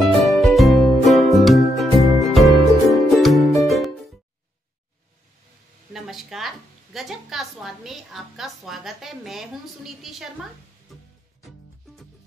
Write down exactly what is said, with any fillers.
नमस्कार, गजब का स्वाद में आपका स्वागत है। मैं हूं सुनीति शर्मा।